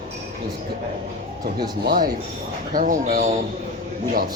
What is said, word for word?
his, so his life paralleled, we got